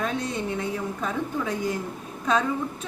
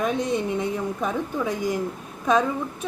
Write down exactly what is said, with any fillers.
அழலே நினையும் கருத்துடையேன் கருவுற்ற